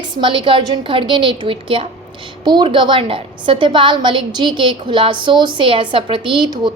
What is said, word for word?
मल्लिकार्जुन खड़गे ने ट्वीट किया, पूर्व गवर्नर सत्यपाल मलिक जी के खुलासों से ऐसा प्रतीत होता